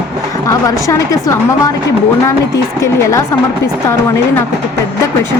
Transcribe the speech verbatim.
ఆ వర్షానికి అసలు అమ్మవారికి బోనాన్ని తీసుకెళ్ళి ఎలా సమర్పిస్తారు అనేది నాకు ఒక పెద్ద క్వశ్చన్.